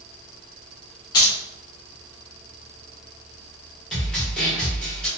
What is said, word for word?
(no speech)